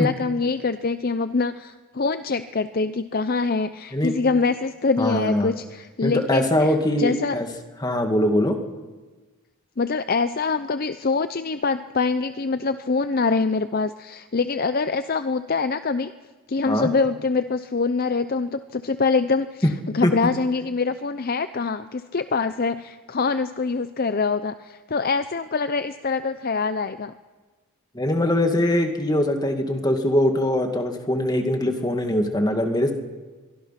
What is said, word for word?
पहला काम यही करते हैं कि हम अपना फ़ोन चेक करते हैं कि कहाँ है, यानी किसी का मैसेज तो नहीं आया हाँ, कुछ। नहीं तो लेकिन ऐसा हो कि जैसा ऐस हाँ, बोलो, बोलो। मतलब ऐसा हम कभी सोच ही नहीं पा पाएँगे कि मतलब फ़ोन ना रहे मेरे पास। लेकिन अगर ऐसा होता है ना कभी कि हम हाँ। सुबह उठते मेरे पास फ़ोन ना रहे, तो हम तो सबसे पहले एकदम घबरा जाएँगे कि मेरा फ़ोन है कहाँ? किसके पास है? कौन उसको यूज़ कर रहा होगा? तो ऐसे हमको लग रहा है इस तरह का ख़्याल आएगा। नहीं नहीं, मतलब जैसे कि ये हो सकता है कि तुम कल सुबह उठो और तो बस फोन ही नहीं, एक दिन के लिए फोन ही नहीं यूज करना। अगर मेरे